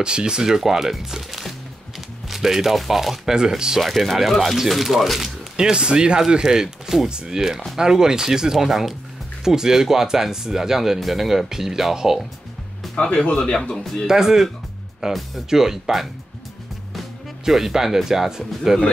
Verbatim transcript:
骑士就挂忍者，雷到爆，但是很帅，可以拿两把剑。挂忍者，因为十一它是可以副职业嘛。那如果你骑士通常副职业是挂战士啊，这样子你的那个皮比较厚。它可以获得两种职业，但是呃就有一半，就有一半的加成的那个。